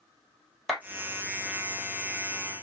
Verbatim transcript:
(no speech)